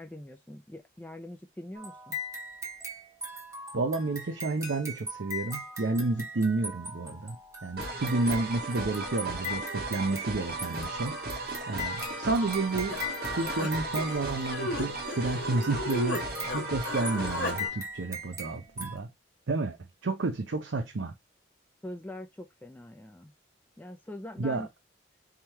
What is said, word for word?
dinliyorsun? Yerli müzik dinliyor musun? Vallahi Melike Şahin'i ben de çok seviyorum. Yerli müzik dinliyorum bu arada. Yani ki dinlenmesi de gerekiyor. Desteklenmesi gereken bir şey. Ee, sadece bu Türkiye'nin son zamanlardaki trend müzikleri çok hoş gelmiyor bu Türkçe rap adı altında. Değil mi? Çok kötü, çok saçma. Sözler çok fena ya. Yani sözler ben ya,